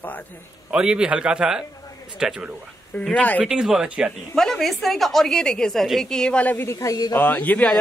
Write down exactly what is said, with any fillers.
बात है। और ये भी हल्का सा स्ट्रेचेबल होगा, इनकी फिटिंग्स बहुत अच्छी आती है, मतलब इस तरह का। और ये देखिए सर, एक ये वाला भी दिखाइएगा। ये भी आ